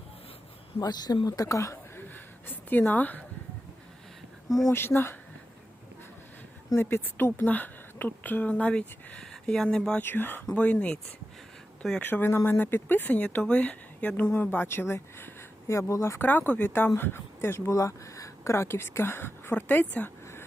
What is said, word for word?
Бачимо, така стіна мощна, непідступна. Тут навіть я не бачу бойниць. То якщо ви на мене підписані, то ви, я думаю, бачили. Я була в Кракові, там теж була краківська фортеця.